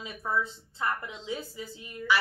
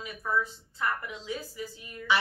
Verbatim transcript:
on the first top of the list this year. I